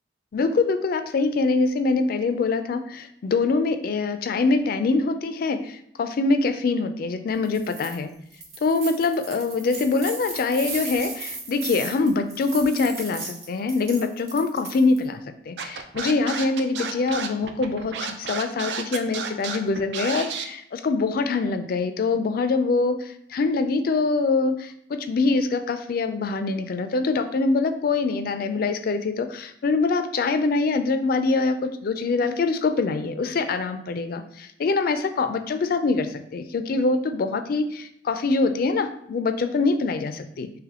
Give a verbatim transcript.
बिल्कुल, बिल्कुल, आप सही कह रहे हैं, जैसे मैंने पहले बोला था, दोनों में अ, चाय में टैनिन होती है, कॉफ़ी में कैफ़ीन होती है, जितना मुझे पता है। तो मतलब अ, जैसे बोला ना चाय जो है देखिए, हम बच्चों को भी चाय पिला सकते हैं, लेकिन बच्चों को हम कॉफ़ी नहीं पिला सकते। मुझे याद है मेरी बिटिया बहू को बहुत सवा साल की थी और मेरे पिताजी गुज़र गए और उसको बहुत ठंड लग गई, तो बहुत जब वो ठंड लगी तो कुछ भी इसका कफ़ या बाहर नहीं निकल रहा था, तो डॉक्टर ने बोला कोई नहीं ना नेबुलाइज़ करी थी तो उन्होंने बोला आप चाय बनाइए अदरक वाली या कुछ दो चीज़ें डाल के और उसको पिलाइए, उससे आराम पड़ेगा। लेकिन हम ऐसा क बच्चों के साथ नहीं कर सकते क्योंकि वो तो बहुत ही कॉफ़ी जो होती है ना, वो बच्चों को नहीं पिलाई जा सकती।